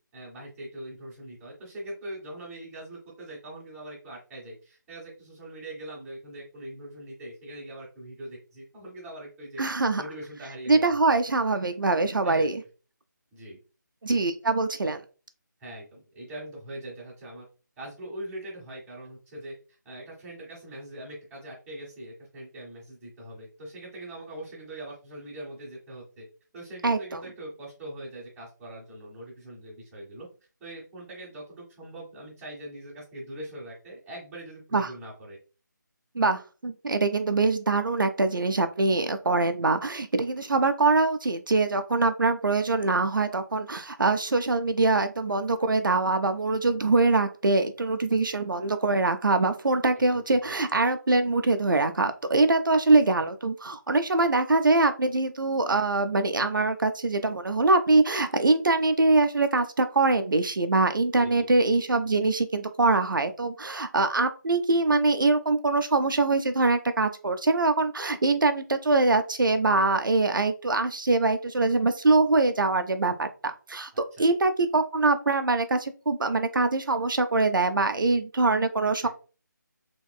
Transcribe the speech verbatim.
অ্যা বাহির থেকে একটু ইনফরমেশন নিতে হয়। তো সেক্ষেত্রে যখন আমি এই কাজগুলো করতে যাই তখন কিন্তু আবার একটু আটকায় যাই। দেখা যাচ্ছে একটু সোশ্যাল মিডিয়ায় গেলাম যে এখান থেকে কোনো ইনফরমেশন নিতে, সেখানে গিয়ে আবার একটু ভিডিও দেখতেছি। তখন কিন্তু আবার একটু ওই যে মোটিভেশনটা হারিয়ে যেটা ফেলতেছি। হয় স্বাভাবিকভাবে হ্যাঁ, হ্যাঁ, সবারই। হ্যাঁ। জি। জি, যা বলছিলেন। হ্যাঁ, একদম। এইটা কিন্তু হয়ে যায়। দেখা যাচ্ছে আমার কাজগুলো ওই রিলেটেড হয়। কারণ হচ্ছে যে আ একটা ফ্রেন্ডের কাছে মেসেজ আমি একটা কাজে আটকে গেছি। একটা ফ্রেন্ডকে আমি মেসেজ দিতে হবে। তো সেক্ষেত্রে কিন্তু আমাকে অবশ্যই কিন্তু ওই আবার সোশ্যাল মিডিয়ার মধ্যে যেতে হচ্ছে। তো সেক্ষেত্রে কিন্তু একদম। একটু কষ্ট হয়ে যায় যে কাজ করার জন্য নোটিফিকেশন যে বিষয়গুলো। তো এই ফোনটাকে যতটুকু সম্ভব আমি চাই যে নিজের কাছ থেকে দূরে সরে রাখতে। একবারে যদি বাহ! প্রয়োজন না পড়ে। বাহ! এটা কিন্তু বেশ দারুণ একটা জিনিস আপনি আ করেন বা এটা কিন্তু সবার করা উচিত যে যখন আপনার প্রয়োজন না হয় তখন আ সোশ্যাল মিডিয়া একদম বন্ধ করে দেওয়া বা মনোযোগ ধরে রাখতে একটু নোটিফিকেশন বন্ধ করে রাখা বা ফোনটাকে একদম হচ্ছে ঠিক বলেছেন। এরোপ্লেন মুডে ধরে রাখা। তো এটা তো আসলে গেল। তো অনেক সময় দেখা যায় আপনি যেহেতু আ মানে আমার কাছে যেটা মনে হলো আপনি আ ইন্টারনেটে আসলে কাজটা করেন বেশি বা জি, জি। ইন্টারনেটের এইসব জিনিসই কিন্তু করা হয়। তো আ আপনি কি মানে এরকম কোনো সমস্যা হয়েছে ধরেন একটা কাজ করছেন তখন ইন্টারনেটটা চলে যাচ্ছে বা এ আ একটু আসছে বা একটু চলে যাচ্ছে বা স্লো হয়ে যাওয়ার যে ব্যাপারটা। তো আচ্ছা। এটা কি কখনো আপনার মানে কাছে খুব আ মানে কাজে সমস্যা করে দেয় বা এই ধরনের কোনো স হ্যাঁ।